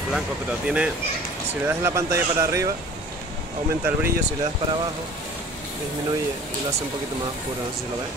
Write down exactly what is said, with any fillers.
blanco, pero tiene, si le das en la pantalla para arriba, aumenta el brillo, si le das para abajo, disminuye y lo hace un poquito más oscuro, no sé si lo ves.